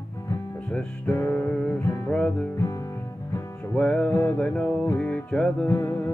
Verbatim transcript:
for sisters and brothers, so well they know each other.